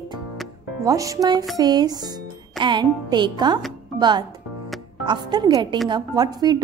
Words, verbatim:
wash my face and take a bath. After getting up, what we do?